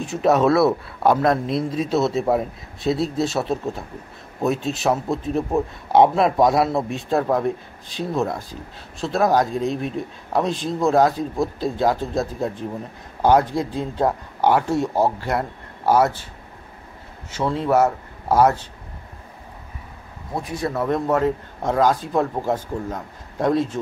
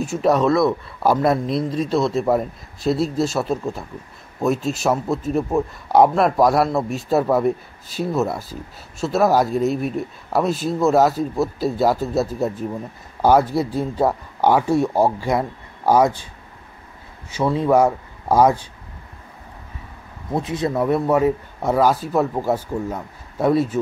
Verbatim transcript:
কিছুটা হলেও আপনার নিয়ন্ত্রিত হতে পারেন, সেদিক দিয়ে সতর্ক থাকুন। পৈতৃক সম্পত্তির ওপর আপনার প্রাধান্য বিস্তার পাবে সিংহ রাশি। সুতরাং আজকের এই ভিডিও আমি সিংহ রাশির প্রত্যেক জাতক জাতিকার জীবনে আজকের দিনটা আটই অঘ্রান, আজ শনিবার, আজ পঁচিশে নভেম্বরের রাশিফল প্রকাশ করলাম। তাহলে